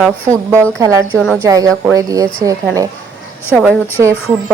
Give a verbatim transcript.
Football খেলার জন্য জায়গা করে দিয়েছে এখানে। সবাই হচ্ছে ফুটবল